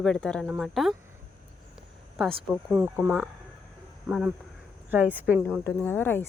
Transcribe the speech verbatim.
పెడతారన్నమాట. పసుపు కుంకుమ, మనం రైస్ పిండి ఉంటుంది కదా, రైస్